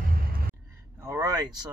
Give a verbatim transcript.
All right, so